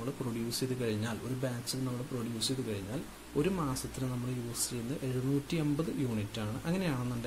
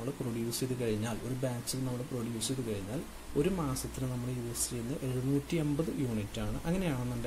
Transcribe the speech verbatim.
നമ്മൾ പ്രൊഡ്യൂസ് ചെയ്ത് കഴിഞ്ഞാൽ ഒരു ബാച്ചിൽ നമ്മൾ പ്രൊഡ്യൂസ് ചെയ്ത് കഴിഞ്ഞാൽ ഒരു മാസത്തിന് നമ്മൾ യൂസ് ചെയ്യുന്ന എഴുന്നൂറ്റി അമ്പത് യൂണിറ്റ് ആണ്. അങ്ങനെയാണെന്നുണ്ടെങ്കിൽ